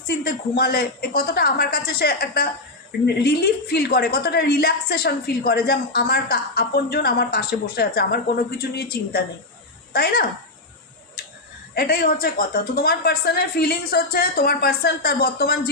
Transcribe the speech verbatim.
চিন্তে ঘুমালে কতটা আমার কাছে সে একটা রিলিফ ফিল করে, কতটা রিল্যাক্সেশন ফিল করে যে আমার আপনজন আমার পাশে বসে আছে, আমার কোনো কিছু নিয়ে চিন্তা নেই, তাই না? এটাই হচ্ছে কথা। তো তোমার পার্সনের ফিলিংস হচ্ছে তোমার পার্সন তার বর্তমান